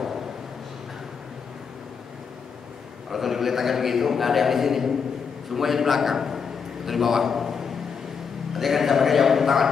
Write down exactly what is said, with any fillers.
Kalau diletakkan begitu, nggak ada yang di sini, semuanya di belakang atau di bawah. Nanti kan saya pakai jauh tangan.